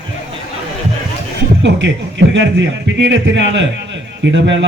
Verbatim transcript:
Okay, ഒരു കാര്യം ചെയ്യാം, പിന്നീട് എത്തിനാണ് ഇടവേള.